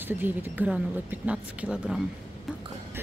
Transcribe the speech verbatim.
девять гранула, пятнадцать килограмм.